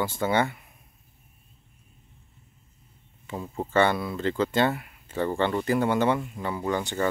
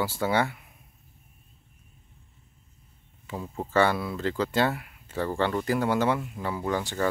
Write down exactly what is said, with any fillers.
setengah. Pemupukan berikutnya dilakukan rutin teman-teman, enam bulan sekali.